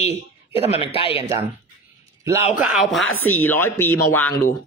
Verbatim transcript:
เอ๊ะทำไมมันใกล้กันจังเราก็เอาพระสี่ร้อยปีมาวางดู